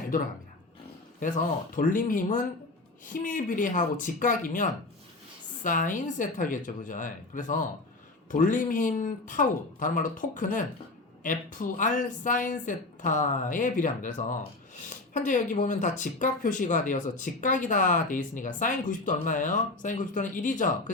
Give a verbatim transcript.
잘 돌아갑니다. 그래서 돌림 힘은 힘에 비례하고 직각이면 사인 세타겠죠, 그죠? 그래서 돌림 힘 타우, 다른 말로 토크는 에프알 사인 세타에 비례합니다. 그래서 현재 여기 보면 다 직각 표시가 되어서 직각이다 돼 있으니까 사인 구십 도 얼마예요? 사인 구십 도는 일이죠.